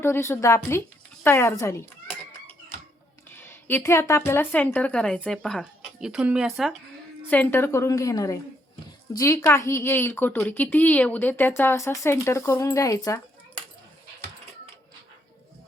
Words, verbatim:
कटोरी सुद्धा आपली तयार झाली. इथे आता आपल्याला सेंटर करायचं आहे. पहा, इथून मी असा सेंटर करून घेणार आहे. जी काही येईल कटोरी, कितीही येऊ दे, त्याचा असा सेंटर करून घ्यायचा.